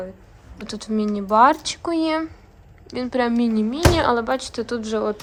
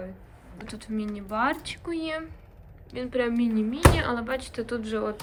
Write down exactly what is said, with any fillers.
Тут в міні-барчику є. Він прям міні-міні, але бачите, тут вже от